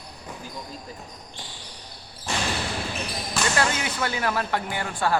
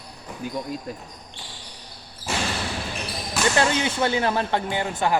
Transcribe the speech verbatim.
Hindi ko kita eh. Eh, pero usually naman pag meron sa harap